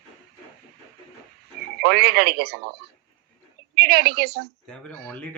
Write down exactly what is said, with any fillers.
Only dedication. Only dedication.